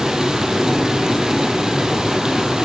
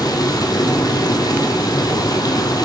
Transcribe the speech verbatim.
(no speech)